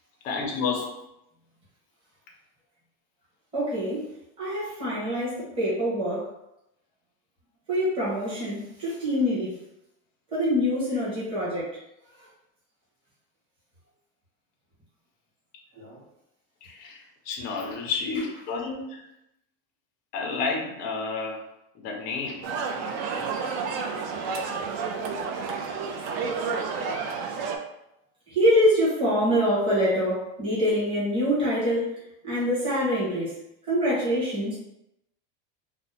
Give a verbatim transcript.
Thanks, boss. Okay, I have finalized the paperwork for your promotion to team lead for the new synergy project. Synology project. I like uh, that name. Here is your formal offer letter detailing your new title and the salary increase. Congratulations.